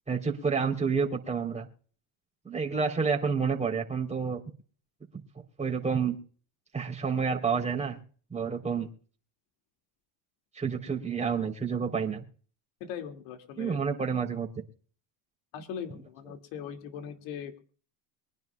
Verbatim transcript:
হ্যাঁ, চুপ করে আম চুরিও করতাম আমরা। মানে এগুলো আসলে এখন মনে পড়ে, এখন তো ওই রকম সময় আর পাওয়া যায় না, বা ওরকম সুযোগ সুযোগ ইয়াও নাই, সুযোগও পাই না। সেটাই বন্ধু আসলে। কিন্তু মনে পড়ে মাঝে মধ্যে। আসলেই বন্ধু মানে হচ্ছে ওই জীবনের যে